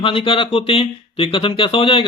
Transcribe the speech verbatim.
हानिकारक होते हैं। तो ये कथन कैसा हो जाएगा?